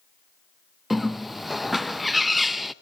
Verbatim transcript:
(no speech)